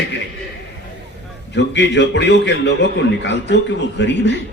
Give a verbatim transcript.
झुग्गी झोपड़ियों के लोगों को निकालते हो कि वो गरीब है।